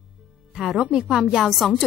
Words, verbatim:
ทารกมีความยาว สองจุด